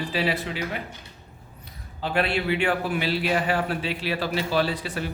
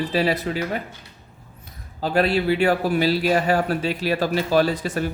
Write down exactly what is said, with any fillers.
मिलते हैं next video में। अगर ये वीडियो आपको मिल गया है, आपने देख लिया, तो अपने कॉलेज के सभी